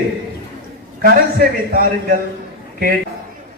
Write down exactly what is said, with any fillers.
கரசேவை தாருங்கள்.